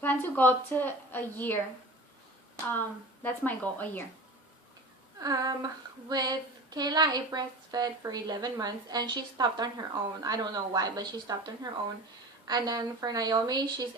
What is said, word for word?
Plan to go up to a year. Um, that's my goal, a year. Um, with Kayla, I breastfed for eleven months and she stopped on her own. I don't know why, but she stopped on her own. And then for Naomi, she's